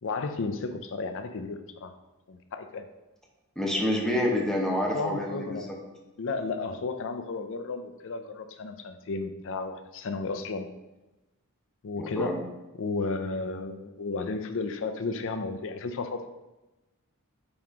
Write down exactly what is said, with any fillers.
وعارف يمسكه بصراحه، يعني عارف يديره بصراحه يعني الحق يتقال. مش مش بيهبد يعني، هو عارف هو اه بيعمل ايه اه اه بالظبط. لا لا، اصل هو كان عنده خبره، جرب وكده، جرب سنه وسنتين وبتاع، واحنا في الثانوي اصلا وكده. اه و... وبعدين فضل ف... فضل فيها موضوع، يعني فضل فيها فتره.